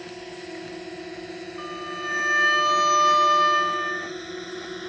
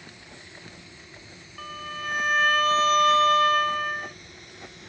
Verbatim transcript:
(no speech)